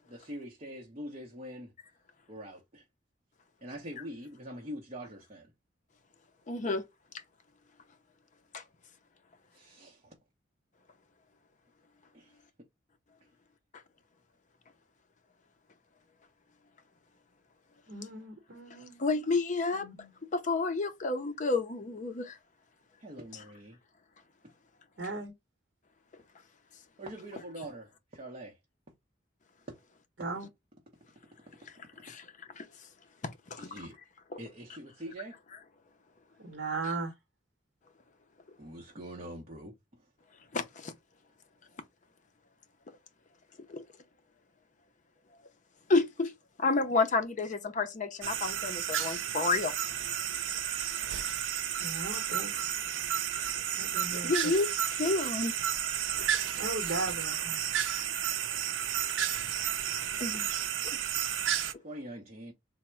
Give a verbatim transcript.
the series stays, Blue Jays win, we're out. And I say we because I'm a huge Dodgers fan. Mm-hmm. Wake me up before you go, go. Hello, Marie. Hi. Where's your beautiful daughter, Charlotte? Gone. Is, is she with C J? Nah. What's going on, bro? I remember one time he did his impersonation. I found him with one for real. He's cute. I would die with him. twenty nineteen.